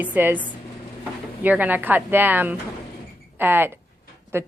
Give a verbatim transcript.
Says you're going to cut them at the